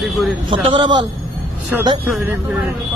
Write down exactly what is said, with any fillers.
সত্য করে বল।